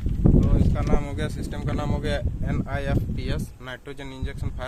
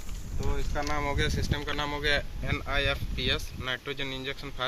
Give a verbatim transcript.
तो इसका नाम हो गया, सिस्टम का नाम हो गया N I F P S, nitrogen injection